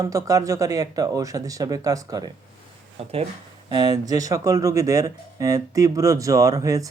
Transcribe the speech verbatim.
অত্যন্ত কার্যকারী একটা ঔষধ হিসাবে কাজ করে। অতএব যে সকল রোগীদের তীব্র জ্বর হয়েছে